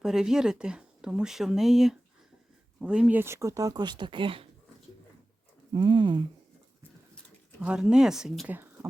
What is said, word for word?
перевірити, тому що в неї вим'ячко також таке м-м, гарнесеньке. А